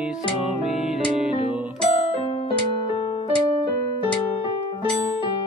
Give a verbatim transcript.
So